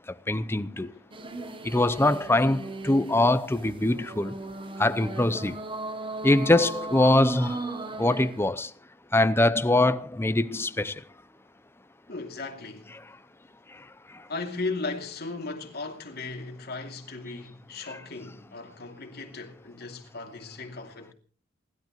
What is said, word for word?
the painting too. It was not trying too hard to be beautiful or impressive. It just was what it was, and that's what made it special. Exactly. I feel like so much art today tries to be shocking or complicated just for the sake of it.